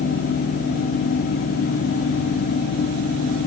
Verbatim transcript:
(no speech)